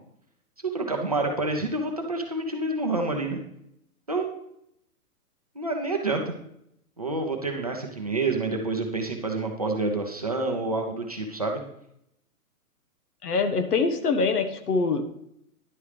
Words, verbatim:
Se eu trocar para uma área parecida, eu vou estar praticamente no mesmo ramo ali, né? Então, não, nem adianta. Vou, vou terminar isso aqui mesmo, aí depois eu penso em fazer uma pós-graduação ou algo do tipo, sabe? É, é, tem isso também, né? Que, tipo,